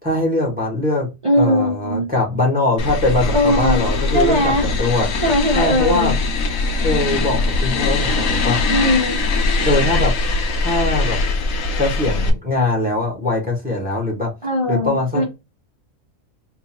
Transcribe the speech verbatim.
ถ้าให้เลือกบัสเลือกอืเอ่อกลับบ้านนอกถ้าเป็นภาษาเออชาวบ้านเราก็คืใช่ไหมอเลือกกลับต่างจังหวัดใช่ไหมใช่ไหมใช่เออเพราะว่าเคยบอกกับคุณพ่อเหมือนกันว่าอืมเออถ้าแบบถ้าแบบเกษียณงานแล้วอะวัยเกษียณแล้วหรือแบบเออหรือประมาณสักอืม